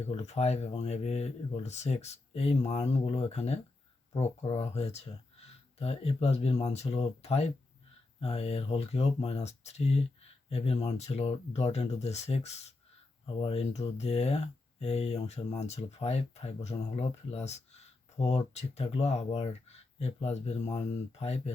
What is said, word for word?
Equal to five এবং A B equal to six, এই মানগুলো এখানে প্রয়োগ করা হয়েছে। তা এ প্লাস বির মান ছিল ফাইভ এর হোল কিউব মাইনাস থ্রি, এ বির মান ছিল ডট ইন্টু দিয়ে সিক্স আবার ইন্টু দিয়ে এই অংশের মান ছিল ফাইভ, ফাইভ বসানো হলো প্লাস ফোর ঠিক থাকলো, আবার এ প্লাস বির মান ফাইভ